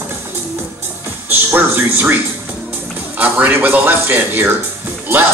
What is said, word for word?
Square through three. I'm ready with a left hand here. Left.